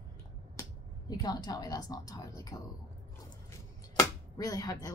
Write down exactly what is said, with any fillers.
You can't tell me that's not totally cool. Really hope they